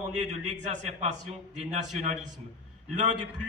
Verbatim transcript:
On est de l'exacerbation des nationalismes, l'un des plus